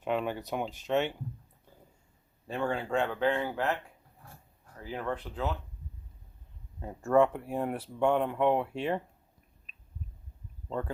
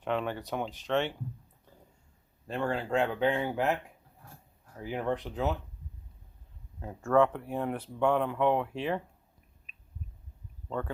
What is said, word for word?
Trying to make it somewhat straight. Then we're going to grab a bearing back, our universal joint, and drop it in this bottom hole here.